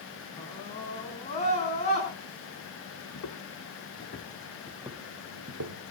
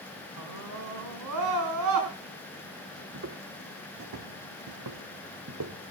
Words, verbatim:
(no speech)